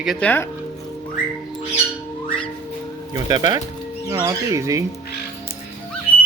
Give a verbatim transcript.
You get that? You want that back? No, it's easy.